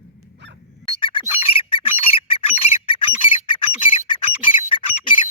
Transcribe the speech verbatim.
(no speech)